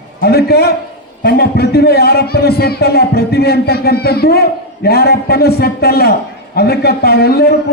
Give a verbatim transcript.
ಅದಕ್ಕೆ ತಮ್ಮ ಪ್ರತಿಭೆ ಯಾರಪ್ಪನ ಸೊತ್ತಲ್ಲ, ಪ್ರತಿಭೆ ಅಂತಕ್ಕಂಥದ್ದು ಯಾರಪ್ಪನ ಸೊತ್ತಲ್ಲ. ಅದಕ್ಕೆ ತಾವೆಲ್ಲರೂ